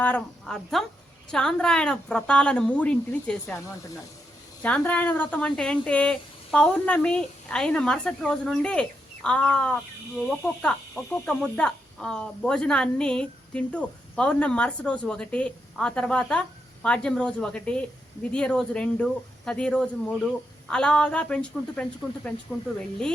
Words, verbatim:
అర్థం చాంద్రాయణ వ్రతాలను మూడింటిని చేశాను అంటున్నాడు. చాంద్రాయణ వ్రతం అంటే ఏంటి? పౌర్ణమి అయిన మరుసటి రోజు నుండి ఆ ఒక్కొక్క ఒక్కొక్క ముద్ద భోజనాన్ని తింటూ పౌర్ణమి మరుసటి రోజు ఒకటి, ఆ తర్వాత పాడ్యం రోజు ఒకటి, విధియ రోజు రెండు, తదియ రోజు మూడు, అలాగా పెంచుకుంటూ పెంచుకుంటూ పెంచుకుంటూ వెళ్ళి